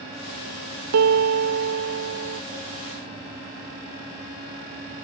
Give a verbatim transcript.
(no speech)